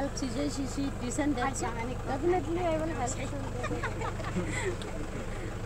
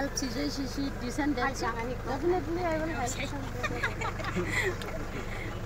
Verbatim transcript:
She says she she descended. Definitely I will help.